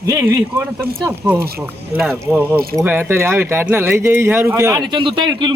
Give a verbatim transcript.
વી વી કોણ તમે ચાલ હો હો લા હો હો પુહા અત્યારે આવે તાડના લઈ જઈ સારું કે ચંદુ ત્રણ કિલો